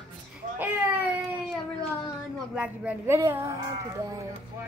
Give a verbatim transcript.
Hey everyone, welcome back to a brand new video today.